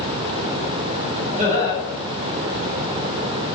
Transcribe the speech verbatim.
(no speech)